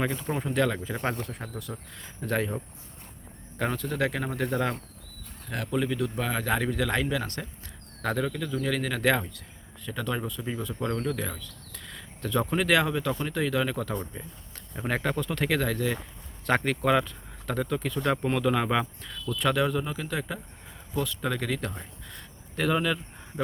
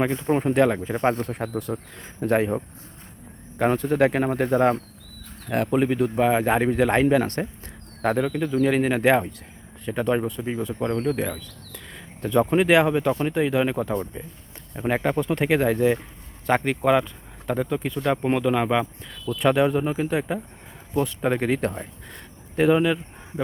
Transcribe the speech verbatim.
আমার কিন্তু প্রমোশন দেওয়া লাগবে, সেটা পাঁচ বছর সাত বছর যাই হোক। কারণ হচ্ছে যে দেখেন আমাদের যারা পল্লী বিদ্যুৎ বা আরবির যে লাইন ম্যান আছে তাদেরও কিন্তু জুনিয়র ইঞ্জিনিয়ার দেওয়া হয়েছে, সেটা দশ বছর বিশ বছর পরে হলেও দেওয়া হয়েছে। তো যখনই দেওয়া হবে তখনই তো এই ধরনের কথা উঠবে। এখন একটা প্রশ্ন থেকে যায় যে চাকরি করার তাদের তো কিছুটা প্রমোদনা বা উৎসাহ দেওয়ার জন্য কিন্তু একটা পোস্ট তাদেরকে দিতে হয়। এই ধরনের